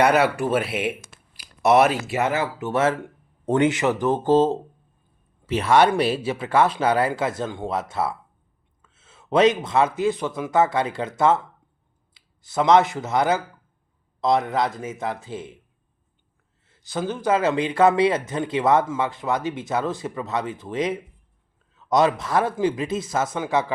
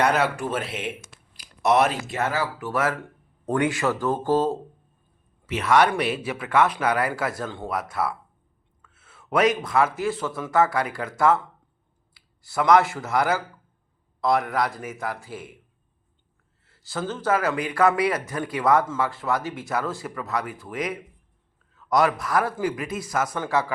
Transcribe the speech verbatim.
ग्यारह अक्टूबर है और ग्यारह अक्टूबर उन्नीस सौ दो को बिहार में जयप्रकाश नारायण का जन्म हुआ था। वह एक भारतीय स्वतंत्रता कार्यकर्ता, समाज सुधारक और राजनेता थे। संयुक्त राज्य अमेरिका में अध्ययन के बाद मार्क्सवादी विचारों से प्रभावित हुए और भारत में ब्रिटिश शासन का